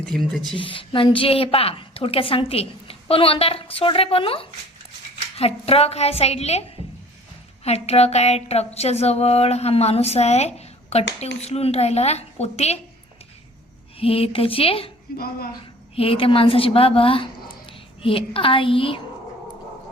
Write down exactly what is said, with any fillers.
Theme त्याची म्हणजे हे पा थोडक्यात सांगते. पनू अंधार सोड रे पनू. हा ट्रक आहे साईडले, हा ट्रक आहे. ट्रकच्या जवळ हा माणूस आहे, कट्टे उचलून राहिला पोते. हे त्याचे बाबा, हे त्या माणसाचे बाबा, हे आई,